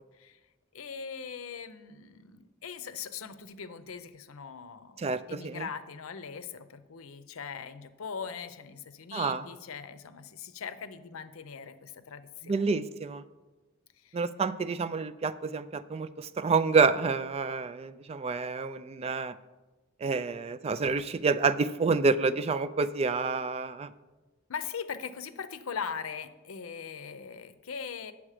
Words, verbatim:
Ehm, e s s sono tutti piemontesi che sono Certo, sì. emigrati, no, all'estero, per cui c'è in Giappone, c'è negli Stati Uniti, Ah. c'è insomma si si cerca di di mantenere questa tradizione. Bellissimo. Nonostante diciamo il piatto sia un piatto molto strong, ehm, diciamo è un ehm, insomma sono riusciti a a diffonderlo, diciamo così, a Ma sì, perché è così particolare, ehm, che